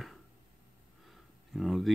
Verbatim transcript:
you know, the